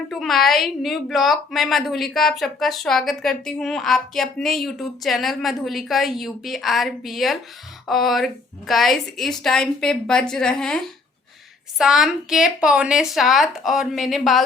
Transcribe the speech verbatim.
To my new blog. मैं मधुलिका आप सबका स्वागत करती हूँ आपके अपने YouTube channel Madhulika UP R B L. और गाइस इस टाइम पे बज रहे हैं शाम के पौने सात और मैंने बाल